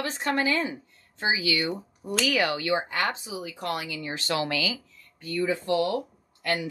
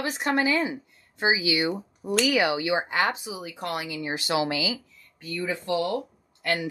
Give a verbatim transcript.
is coming in for you, Leo. You are absolutely calling in your soulmate. Beautiful. And